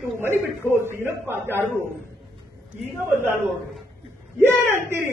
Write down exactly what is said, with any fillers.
ಮರಿ ಬಿಟ್ಟು ಹೋಗ್ತೀನಪ್ಪ ಚಾರು ಈಗ ಬಂದ ನೋಡ್ರಿ ಏನಂತೀರಿ?